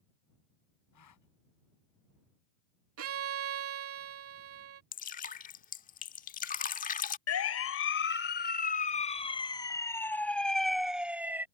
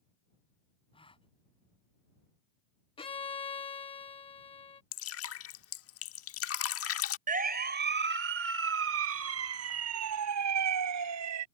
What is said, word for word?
(no speech)